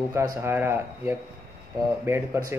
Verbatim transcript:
का सहारा या बेड पर से